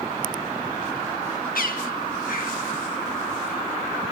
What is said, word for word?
(no speech)